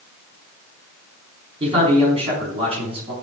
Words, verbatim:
He found a young shepherd watching his flock.